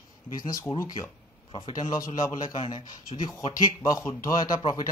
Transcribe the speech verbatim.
business কৰোঁ কিয় profit and loss ওলাবলৈ কাৰণে যদি সঠিক বা শুদ্ধ এটা প্ৰফিট